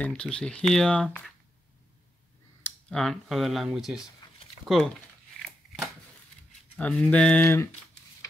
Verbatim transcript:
and to see here, and other languages. Cool. And then